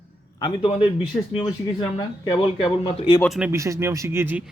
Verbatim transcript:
আমি তোমাদের বিশেষ নিয়ম শিখিয়েছিলাম না, কেবল কেবলমাত্র এ বচনে বিশেষ নিয়ম শিখিয়েছি।